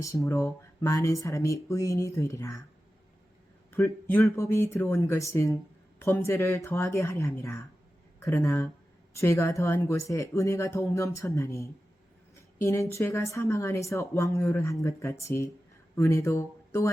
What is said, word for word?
심으로 많은 사람이 의인이 되리라. 불, 율법이 들어온 것은 범죄를 더하게 하려 함이라. 그러나 죄가 더한 곳에 은혜가 더욱 넘쳤나니 이는 죄가 사망 안에서 왕노를 한 것 같이 은혜도 또한